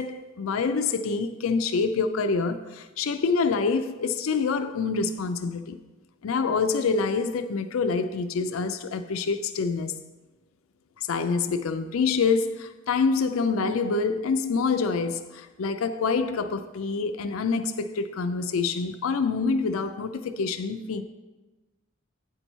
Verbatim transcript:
While the city can shape your career, shaping your life is still your own responsibility. And I've also realized that metro life teaches us to appreciate stillness. Silence become precious, times become valuable, and small joys like a quiet cup of tea, an unexpected conversation, or a moment without notification feel